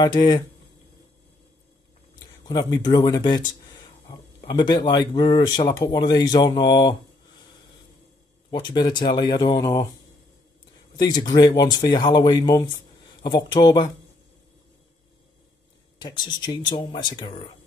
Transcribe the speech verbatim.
Friday. Gonna have me brewing a bit. I'm a bit like, shall I put one of these on or watch a bit of telly? I don't know. But these are great ones for your Halloween month of October. Texas Chainsaw Massacre.